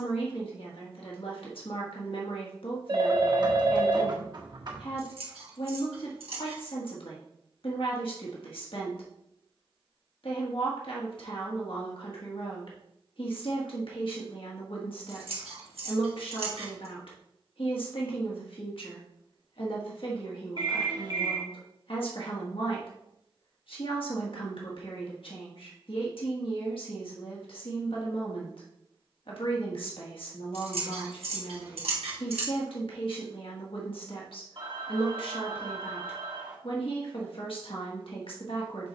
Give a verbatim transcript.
summer evening together that had left its mark on the memory of both the young man and the woman had, when looked at quite sensibly, been rather stupidly spent. They had walked out of town along a country road. He stamped impatiently on the wooden steps and looked sharply about. He is thinking of the future and of the figure he will cut in the world. As for Helen White, she also had come to a period of change. The eighteen years he has lived seem but a moment, a breathing space in the long march of humanity. He stamped impatiently on the wooden steps and looked sharply about. When he, for the first time, takes the backward